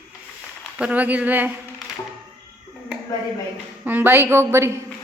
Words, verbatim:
ಪರವಾಗಿಲ್ವೇ? ಬರಿ bike bike ಹೋಗಿ ಬರಿ.